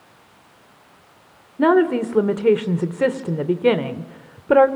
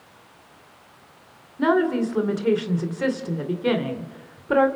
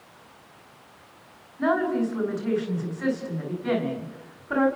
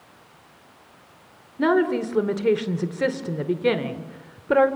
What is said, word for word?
None of these limitations exist in the beginning, but are